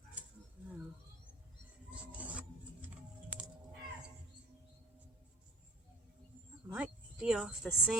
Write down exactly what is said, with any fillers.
Right, deal the same.